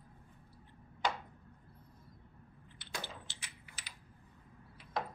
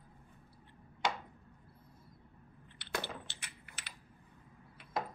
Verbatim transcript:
(no speech)